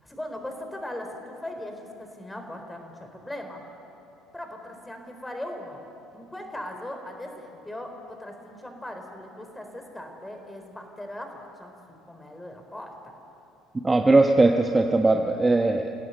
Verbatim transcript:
Secondo questa tabella, se tu fai dieci spessini alla porta non c'è problema, però potresti anche fare uno. In quel caso, ad esempio, potresti inciampare sulle tue stesse scarpe e sbattere la faccia sul pomello della porta. No, però aspetta, aspetta, Barb. Eh,